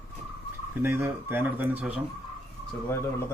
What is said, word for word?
പിന്നെ ഇത് തേനെടുത്തതിന് ശേഷം ചെറുതായിട്ട് വെള്ളത്തിൽ